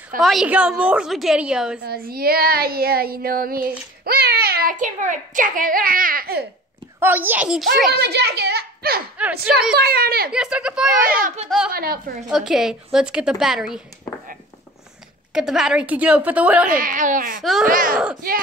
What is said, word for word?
Oh, you got more SpaghettiOs. Uh, yeah, yeah, you know me. Ah, I came for a jacket. Ah, oh, yeah, he tricked. I want my jacket. Ah, start fire on him. Yeah, start the fire oh, on him. Put this oh. one out first. Okay, let's get the battery. Get the battery. You know, put the wood on it. Ah, ah, yeah.